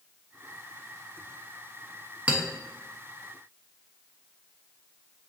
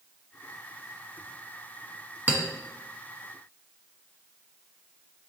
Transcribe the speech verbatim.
(no speech)